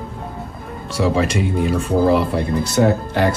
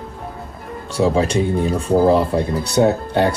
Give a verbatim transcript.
So by taking the inner four off, I can accept,